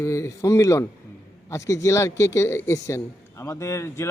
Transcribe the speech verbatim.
সম্মিলন আজকে জেলার কে কে এসেছেন? আমাদের জেলা